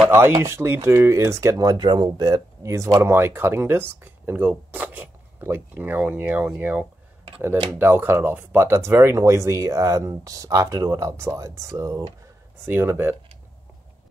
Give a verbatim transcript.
What I usually do is get my Dremel bit, use one of my cutting discs, and go like meow, meow, meow, and then that'll cut it off. But that's very noisy, and I have to do it outside, so see you in a bit.